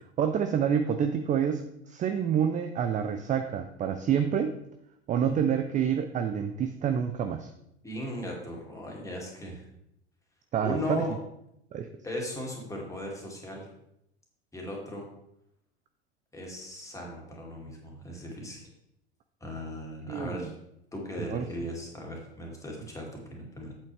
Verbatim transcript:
Otro escenario hipotético es ser inmune a la resaca para siempre o no tener que ir al dentista nunca más. Inga tu roña, es que Está, está difícil. uno Está difícil. es un superpoder social y el otro es sano para uno mismo. Es difícil. Ah, a ver, Mm, ¿tú qué Dios. elegirías? A ver, me gustaría escuchar tu opinión primero.